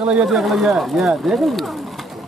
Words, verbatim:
ये देख लीजिए।